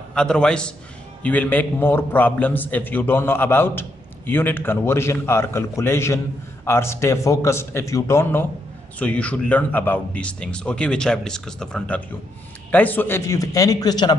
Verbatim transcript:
Otherwise, you will make more problems if you don't know about unit conversion or calculation, or stay focused if you don't know. So you should learn about these things, okay, which I have discussed in front of you. Guys, so if you have any question about